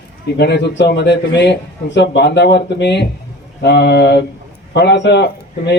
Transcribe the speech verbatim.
की गणेश उत्सवामध्ये तुम्ही तुमचं बांधावर तुम्ही फळ असं तुम्ही